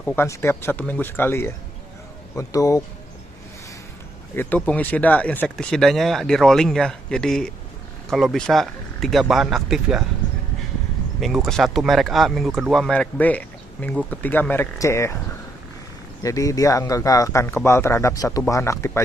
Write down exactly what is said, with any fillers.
lakukan setiap satu minggu sekali ya. Untuk itu fungisida, insektisidanya di rolling ya. Jadi kalau bisa tiga bahan aktif ya. Minggu ke satu merek A, minggu kedua merek B, minggu ketiga merek C ya. Jadi dia nggak akan kebal terhadap satu bahan aktif aja.